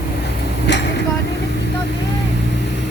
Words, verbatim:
ก่อนนี้